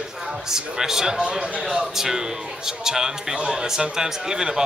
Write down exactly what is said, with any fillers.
question to challenge people, and sometimes even about